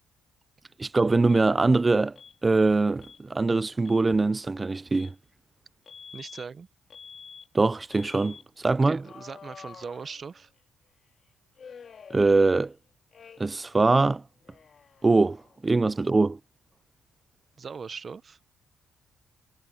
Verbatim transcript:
Ich glaube, wenn du mir andere, äh, andere Symbole nennst, dann kann ich die. Nicht sagen? Doch, ich denke schon. Sag Okay, mal. sag mal von Sauerstoff. Äh, es war O. Irgendwas mit O. Sauerstoff?